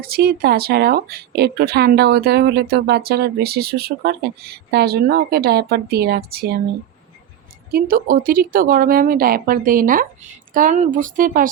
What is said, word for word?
রাখছি। তাছাড়াও একটু ঠান্ডা ওয়েদার হলে তো বাচ্চারা বেশি শুশু করে, তার জন্য ওকে ডায়াপার দিয়ে রাখছি আমি। কিন্তু অতিরিক্ত গরমে আমি ডায়াপার দেই না, কারণ বুঝতেই পারছি